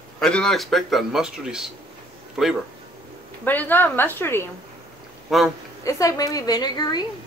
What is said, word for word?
I did not expect that mustardy flavor. But it's not mustardy. Well, it's like maybe vinegary.